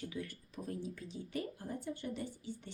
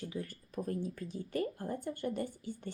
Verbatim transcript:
повинні підійти, але це вже десь із